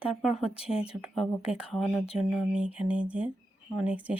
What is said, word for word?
তারপর হচ্ছে ছোটো বাবুকে খাওয়ানোর জন্য আমি এখানে যে অনেক চেষ্টা